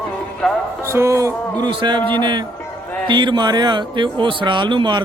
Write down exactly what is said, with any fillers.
ਸੋ ਗੁਰੂ ਸਾਹਿਬ ਜੀ ਨੇ ਤੀਰ ਮਾਰਿਆ ਤੇ ਉਹ ਸਰਾਲ ਨੂੰ ਮਾਰ